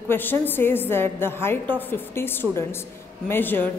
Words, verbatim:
The question says that the height of fifty students measured